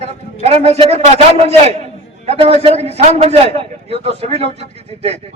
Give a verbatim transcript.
चरणमेश्वर की पहचान बन जाए, कदमेश्वर की निशान बन जाए, ये तो सभी लोग जिंदगी जीते।